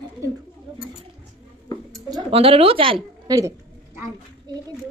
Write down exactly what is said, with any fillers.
पंद्रह रु चार फेड़ी दे।